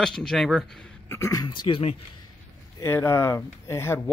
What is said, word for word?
combustion chamber, excuse me, it uh, it had